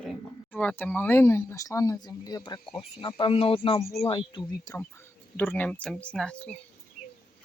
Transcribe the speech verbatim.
отримала. Купувати малину і знайшла на землі абрикосу. Напевно, одна була і ту вітром дурним цим знесло.